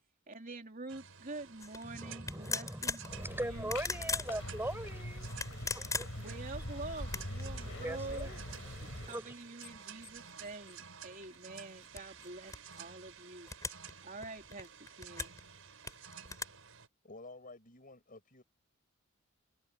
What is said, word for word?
And then Ruth, good morning. Blessings. Good morning. Well, glory. Well, glory. You on the road. Covering you in Jesus' name. Amen. God bless all of you. All right, Pastor Ken. Well, all right. Do you want a few?